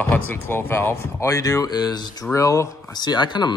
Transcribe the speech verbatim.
Hudson flow valve. All you do is drill. See, I kind of